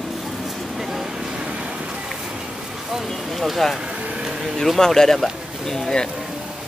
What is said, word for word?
Oh, ini nggak usah. Di rumah udah ada, Mbak. Hmm. Ya.